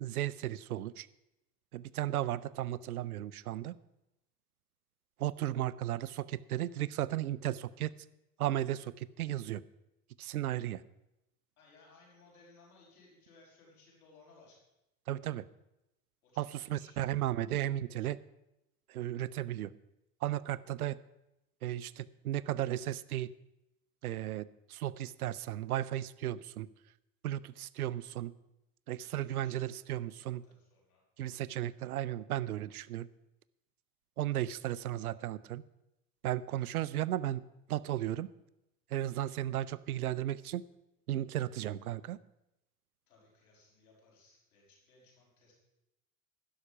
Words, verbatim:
Z serisi olur. Bir tane daha vardı, tam hatırlamıyorum şu anda. O tür markalarda soketleri direkt zaten Intel soket, A M D soket diye yazıyor. İkisinin ayrı yani. Ha, yani aynı modelin ama iki, iki versiyon içinde olanı var. Tabii tabii. Asus mesela hem A M D hem Intel'e e, üretebiliyor. Anakartta da e, işte ne kadar S S D e, slot istersen, Wi-Fi istiyor musun, Bluetooth istiyor musun, ekstra güvenceler istiyor musun gibi seçenekler. Aynen, ben de öyle düşünüyorum. Onu da ekstra sana zaten atarım. Ben konuşuyoruz bir yandan, ben not alıyorum. En azından seni daha çok bilgilendirmek için linkler atacağım kanka.